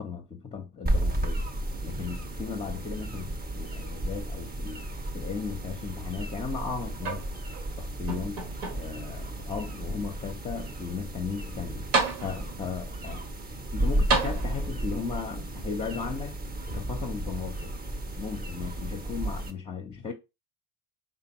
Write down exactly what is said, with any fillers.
طبعا في الفترة الدراسية، لكن فيما بعد كده مثلا في الأجازات أو في في الأيام اللي مفيهاش امتحانات. يعني أنا أعرف ناس شخصيا صحاب وهما في تالتة وناس تانيين في تانية، ف ف أنت ممكن تخاف في حتة اللي هما هيبعدوا عنك كفترة من التواصل، ممكن مش هيكون مع مش هي مش هتعيش